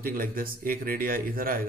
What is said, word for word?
thing like this, एक radii इधर आएगा